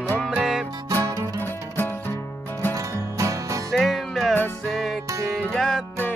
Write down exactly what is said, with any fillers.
nombre se me hace que ya te